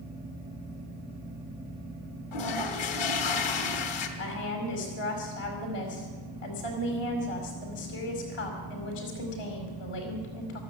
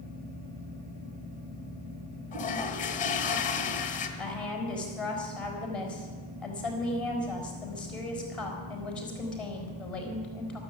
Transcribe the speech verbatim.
A hand is thrust out of the mist, and suddenly hands us the mysterious cup in which is contained the latent intoxicant.